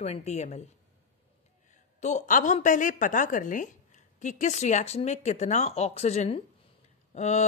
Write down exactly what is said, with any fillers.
Twenty M L. तो अब हम पहले पता कर लें कि किस रिएक्शन में कितना ऑक्सीजन